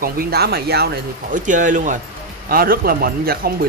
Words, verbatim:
Còn viên đá mài dao này thì khỏi chê luôn rồi, à, rất là mịn và không bị